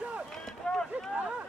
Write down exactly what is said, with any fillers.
Go!